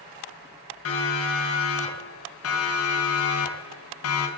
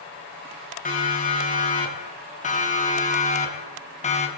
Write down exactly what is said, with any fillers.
(no speech)